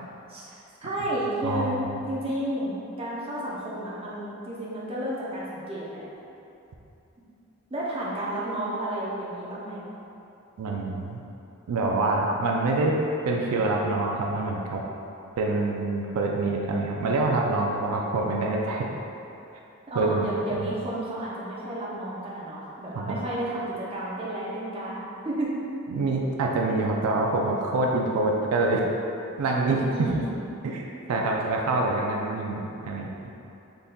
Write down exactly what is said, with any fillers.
ใช่อ๋อคือจริงๆการเข้าสังคมอ่ะมันจริงๆมันก็เริ่มจากการสังเกตแหละได้ผ่านการรับน้องอะไรอย่างนี้บ้างไหมมันแบบว่ามันไม่ได้เป็นฟิลรับน้องครับมันเหมือนกับเป็นเฟิร์สมีตอันนี้ครับมันเรียกว่ารับน้องหรือเปล่าผมไม่แน่ใจอ๋อเฟิร์สเดี๋ยวเดี๋ยวนี้คนเขาอาจจะไม่ค่อยรับน้องกันอะเนาะแบบว่าไม่ค่อยได้ทำกิจกรรมเต้นแรงเต้นกา มีอาจจะมีครับแต่ว่าผมอะโคตรอินโทรดก็เลยนั่งนิ่ง อืม ใช่ครับจะเข้าอะไรก็นั่งนิ่งอันนี้